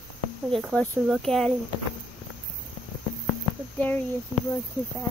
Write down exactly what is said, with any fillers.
We'll get a closer look at him. But there he is. He was too fast.